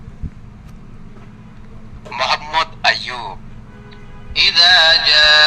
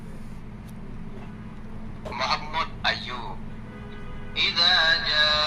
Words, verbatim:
Muhammad Ayub. Idza